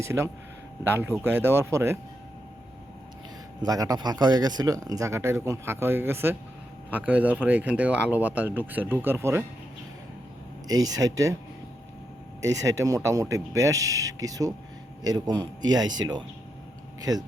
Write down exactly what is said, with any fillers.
ছিলাম ডাল ঢুকাই দেওয়ার পরে জায়গাটা ফাঁকা হয়ে গেছিলো, জায়গাটা এরকম ফাঁকা হয়ে গেছে। ফাঁকা হয়ে যাওয়ার পরে এখান থেকে আলো বাতাস ঢুকছে, ঢুকার পরে এই সাইডে এই সাইডে মোটামুটি বেশ কিছু এরকম ইয়ে আইছিল,